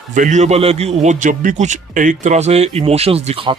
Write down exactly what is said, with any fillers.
valuable है कि वो जब भी कुछ एक तरह से इमोशंस दिखाता